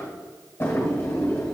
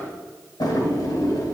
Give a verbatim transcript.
(no speech)